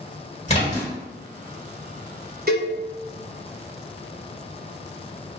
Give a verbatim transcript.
(no speech)